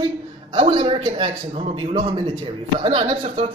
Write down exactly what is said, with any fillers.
او الامريكان اكسنت هم بيقولوها ميليتري، فانا عن نفسي اخترت